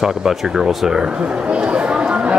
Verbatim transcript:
Talk about your girls there.